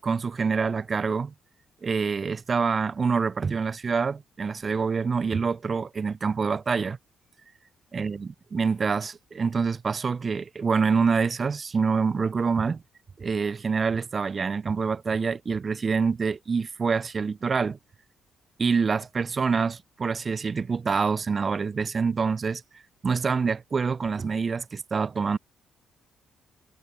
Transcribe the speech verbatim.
con su general a cargo, eh, estaba uno repartido en la ciudad, en la sede de gobierno, y el otro en el campo de batalla. Eh, mientras entonces pasó que, bueno, en una de esas, si no recuerdo mal, eh, el general estaba ya en el campo de batalla y el presidente y fue hacia el litoral. Y las personas, por así decir, diputados, senadores de ese entonces, no estaban de acuerdo con las medidas que estaba tomando